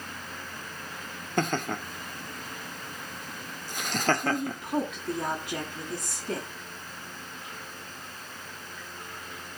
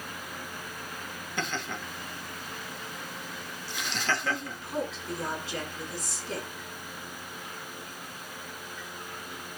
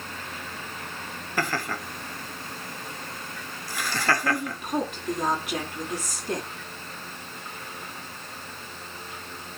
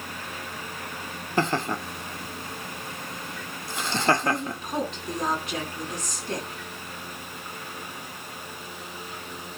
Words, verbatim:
He poked the object with his stick.